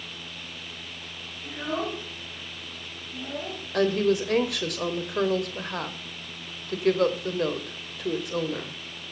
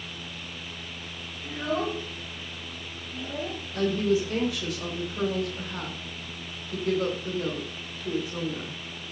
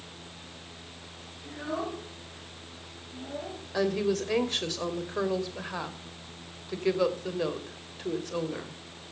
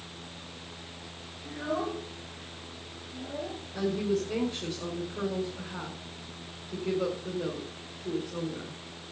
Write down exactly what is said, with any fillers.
And he was anxious on the Colonel's behalf to give up the note to its owner.